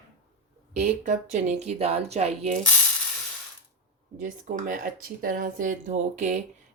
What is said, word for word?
एक कप चने की दाल चाहिए, जिसको मैं अच्छी तरह से धो के